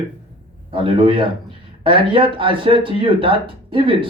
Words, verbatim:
Hallelujah. And yet I say to you that even